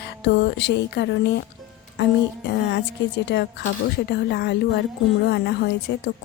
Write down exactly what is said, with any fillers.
তো সেই কারণে আমি আজকে যেটা খাবো সেটা হলো আলু আর কুমড়ো আনা হয়েছে। তো